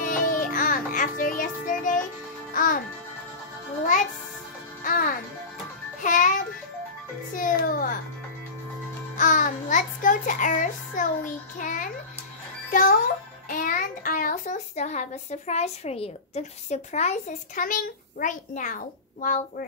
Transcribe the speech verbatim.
Um, after yesterday, um, let's um head to um let's go to Earth so we can go. And I also still have a surprise for you. The surprise is coming right now while we're